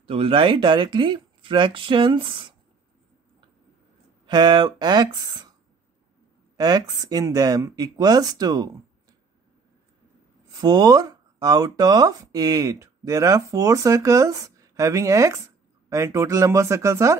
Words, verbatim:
So we'll write directly fractions have x x in them equals to four out of eight. There are four circles having x and total number of circles are